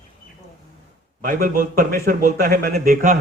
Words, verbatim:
Bible बोल परमेश्वर बोलता है मैंने देखा है